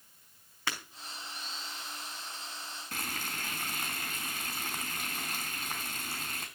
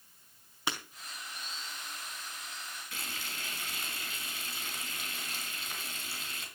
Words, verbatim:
(no speech)